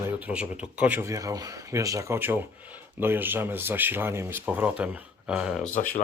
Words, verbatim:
Na jutro, żeby tu kocioł wjechał. Wjeżdża kocioł, dojeżdżamy z zasilaniem i z powrotem. E, z zasilaniem